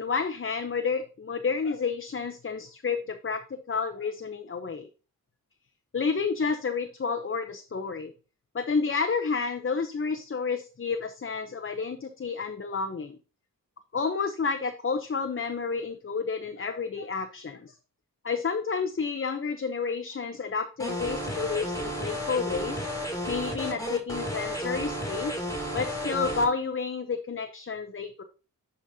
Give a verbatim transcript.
On one hand, moder- modernizations can strip the practical reasoning away, leaving just the ritual or the story. But on the other hand, those very stories give a sense of identity and belonging, almost like a cultural memory encoded in everyday actions. I sometimes see younger generations adopting these beliefs in playful ways, maybe not taking them seriously, but still valuing the connections they provide.